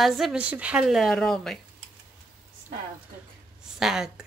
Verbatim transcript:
لازم ماشي بحال الرومي. ساعدتك ساعدتك